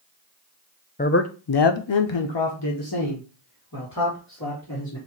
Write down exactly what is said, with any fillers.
Herbert, Neb, and Pencroft did the same, while Top slapped at his mitt.